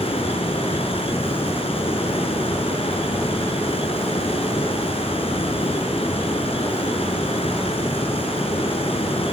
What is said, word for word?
(no speech)